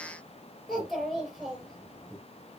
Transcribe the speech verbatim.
The three things.